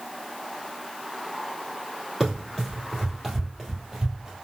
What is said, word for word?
(no speech)